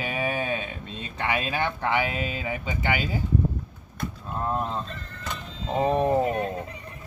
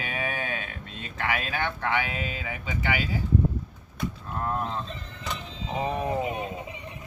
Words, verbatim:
มีไก่นะครับไก่ไหนเปิดไก่นี่อ๋อโอ้